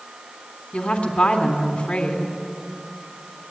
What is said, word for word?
You'll have to buy them, I'm afraid.